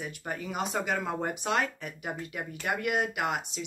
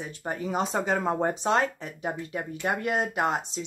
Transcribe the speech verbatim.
But you can also go to my website at w w w dot susie